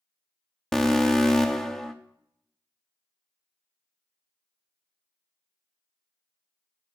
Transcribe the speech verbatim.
(no speech)